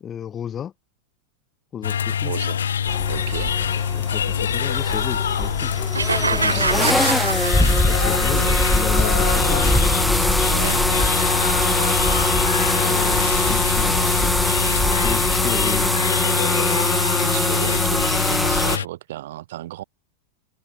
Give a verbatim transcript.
Euh, Rosa. Rosa Species. Rosa. Ok. En fait, en fait, là, c'est rose, je m'en fous. C'est des histoires. C'est rose, c'est la merde de ce jeu. Je vois que t'es un, t'es un grand